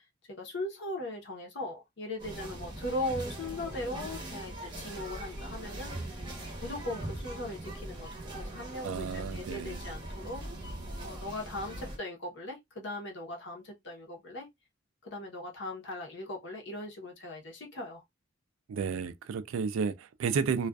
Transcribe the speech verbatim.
제가 순서를 정해서 예를 들자면 뭐 들어온 순서대로 제가 이제 진입을 한다 하면은 무조건 그 순서를 지키는 거죠. 그래서 한 명도 이제 아 네. 배제되지 않도록 어 "너가 다음 챕터 읽어볼래? 그다음에 너가 다음 챕터 읽어볼래? 그다음에 너가 다음 단락 읽어볼래?" 이런 식으로 제가 이제 시켜요. 네. 그렇게 이제 배제된